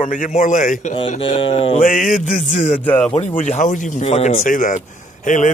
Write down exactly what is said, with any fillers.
For me, get more lay. Oh, no. Lay. What do you, how would you even fucking say that? Hey, lady.